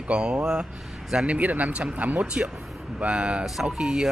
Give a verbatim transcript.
Có giá niêm yết là năm trăm tám mươi mốt triệu và sau khi